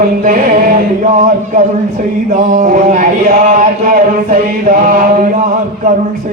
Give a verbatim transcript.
அடியார் கருள் செய்தார் அடியார் கருள் செய்தார் அடியார் கருள்